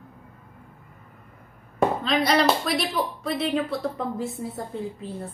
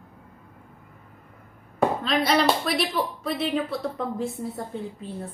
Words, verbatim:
Ngayon, alam, pwede po, pwede nyo po itong pang business sa Pilipinas.